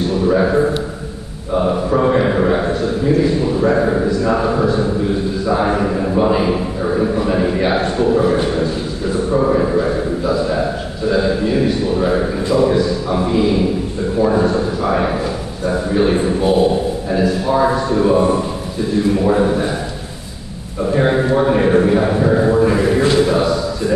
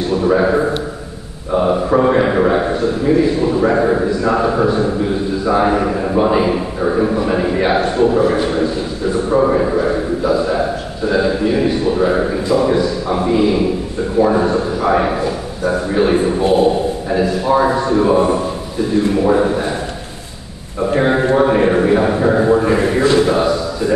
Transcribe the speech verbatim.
School director, uh, program director. So the community school director is not the person who's designing and running or implementing the after-school program, for instance. There's a program director who does that, so that the community school director can focus on being the corners of the triangle. That's really the role, and it's hard to um, to do more than that. A parent coordinator, we have a parent coordinator here with us today.